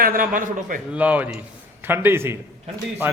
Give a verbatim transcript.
ਦਿਨਾਂ ਬੰਨ ਛੋੜੋ ਪਏ ਲਓ ਜੀ ਠੰਡੀ ਸੀ ਠੰਡੀ